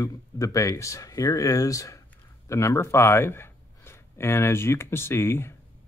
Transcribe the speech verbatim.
the base. Here is the number five, and as you can see,